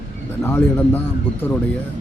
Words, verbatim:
இந்த நாலு இடம்தான் புத்தருடைய